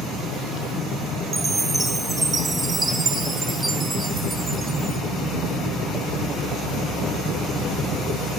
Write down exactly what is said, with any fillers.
(no speech)